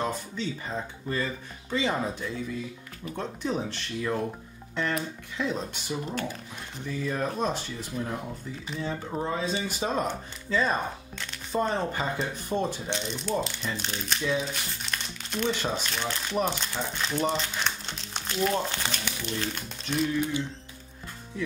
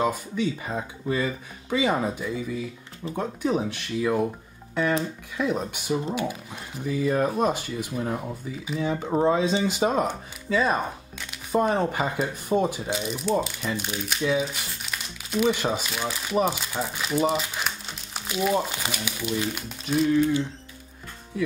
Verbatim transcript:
off the pack with Brianna Davey, we've got Dylan Shiel, and Caleb Sarong, the uh, last year's winner of the N A B Rising Star. Now, final packet for today. What can we get? Wish us luck. Last pack luck. What can we do?